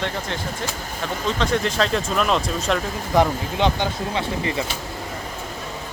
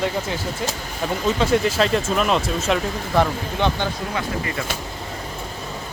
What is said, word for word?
আমাদের কাছে এসেছে এবং ওই পাশে যে শাড়িটা ঝুলানো আছে ওই শাড়িটা কিন্তু দারুণ, এগুলো আপনারা শোরুমে আসলে পেয়ে যাবেন।